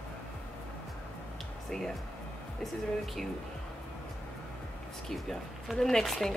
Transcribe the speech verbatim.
So yeah, this is really cute. It's cute, y'all. So the next thing